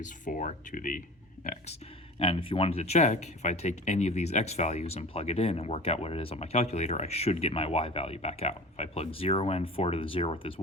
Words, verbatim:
is four to the x. And if you wanted to check, if I take any of these x values and plug it in and work out what it is on my calculator, I should get my y value back out. If I plug zero in, four to the zeroth is